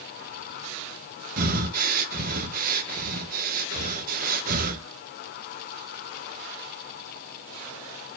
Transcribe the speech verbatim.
(no speech)